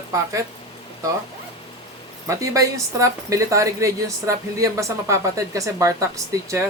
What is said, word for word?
Pocket. Ito. Matibay yung strap. Military grade yung strap. Hindi yan basta mapapatid kasi Bartak stitches.